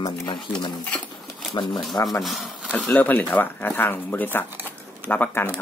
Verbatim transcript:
มันบางทีมันมันเหมือนว่ามันเลิกผลิตแล้วอะทางบริษัทรับประกันครับ